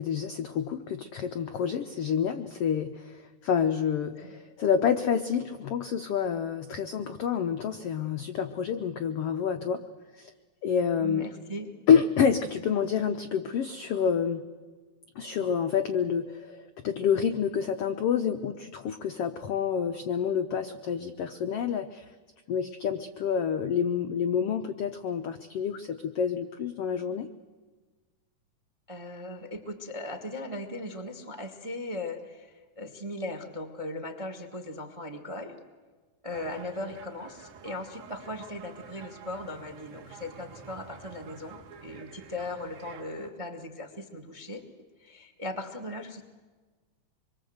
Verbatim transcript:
Déjà, c'est trop cool que tu crées ton projet, c'est génial, c'est enfin, je ça doit pas être facile, je comprends que ce soit, heu, stressant pour toi, en même temps, c'est un super projet, donc heu, bravo à toi et hem, Merci. est-ce que tu peux m'en dire un petit peu plus sur, hem, sur, heu, en fait, le le peut-être le rythme que ça t'impose et où tu trouves que ça prend, heu, finalement le pas sur ta vie personnelle? Si tu peux m'expliquer un petit peu, heu, les m les moments peut-être en particulier où ça te pèse le plus dans la journée? Heu, écoute, heu, à te dire la vérité, mes journées sont assez, heu heu, similaires. Donc heu, le matin, je dépose les enfants à l'école, heu, à neuf heures, ils commencent et ensuite, parfois, j'essaye d'intégrer le sport dans ma vie. Donc j'essaie de faire du sport à partir de la maison, une petite heure, le temps de faire des exercices, me doucher et à partir de là, je suis